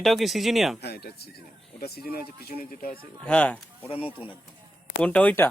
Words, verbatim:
এটাও কি সিজনিয়াম? হ্যাঁ এটা সিজনিয়াম। ওটা সিজনিয়াম আছে, পিছনে যেটা আছে হ্যাঁ ওটা নতুন একদম। কোনটা ওইটা?